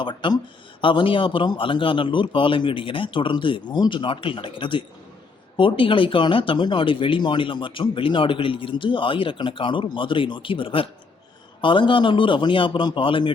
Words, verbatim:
மாவட்டம் அவனியாபுரம், அலங்காநல்லூர், பாலமேடு என தொடர்ந்து மூன்று நாட்கள் நடக்கிறது. போட்டிகளை காண தமிழ்நாடு, வெளிமாநிலம் மற்றும் வெளிநாடுகளில் இருந்து ஆயிரக்கணக்கானோர் மதுரை நோக்கி வருவர். அலங்காநல்லூர், அவனியாபுரம், பாலமேடு